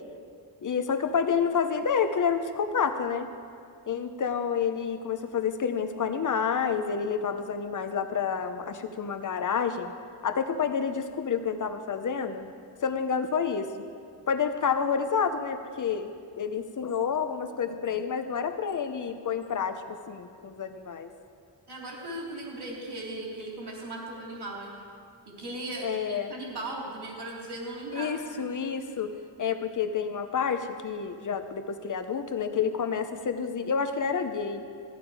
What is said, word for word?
E, só que o pai dele não fazia ideia que ele era um psicopata, né? Então ele começou a fazer experimentos com animais, ele levava os animais lá pra, acho que uma garagem, até que o pai dele descobriu o que ele estava fazendo. Se eu não me engano foi isso. O pai dele ficava horrorizado, né? Porque ele ensinou algumas coisas pra ele, mas não era pra ele pôr em prática, assim, com os animais. Agora que eu lembrei que ele, que ele começa matando animal, né? E que ele é, é canibal também, agora você não lembra. Isso, isso. É, porque tem uma parte que, já depois que ele é adulto, né, que ele começa a seduzir. Eu acho que ele era gay.